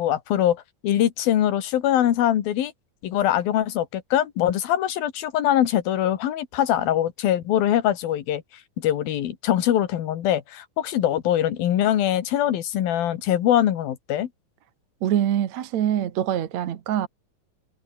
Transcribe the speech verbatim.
앞으로 일, 이 층으로 출근하는 사람들이 이거를 악용할 수 없게끔 먼저 사무실로 출근하는 제도를 확립하자라고 제보를 해가지고 이게 이제 우리 정책으로 된 건데 혹시 너도 이런 익명의 채널이 있으면 제보하는 건 어때? 우리 사실 너가 얘기하니까